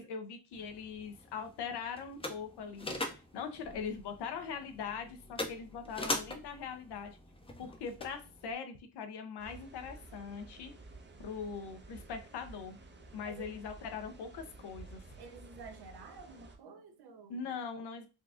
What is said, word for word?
Eu vi que eles alteraram um pouco ali. Não tira... Eles botaram a realidade, só que eles botaram além da realidade. Porque para a série ficaria mais interessante pro, pro espectador. Mas eles alteraram poucas coisas. Eles exageraram alguma coisa? Ou... Não, não